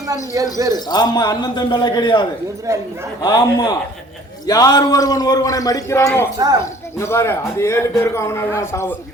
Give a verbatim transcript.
ஏழு பேரு. ஆமா, அண்ணன் தம்பி கிடையாது. ஆமா, யார் ஒருவன் ஒருவனை மடிக்கிறானோ இங்க பாரு, அது ஏழு பேருக்கும் அவனால தான் சாவு.